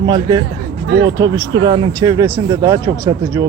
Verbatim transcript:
Normalde bu otobüs durağının çevresinde daha çok satıcı